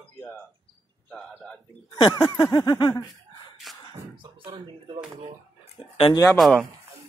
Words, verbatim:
Iya, ada anjing. Besar-besar anjing itu bang dulu. Anjing apa bang?